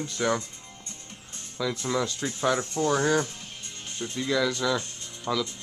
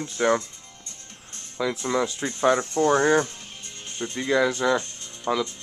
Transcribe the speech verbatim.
So, playing some uh, Street Fighter four here. So if you guys are on the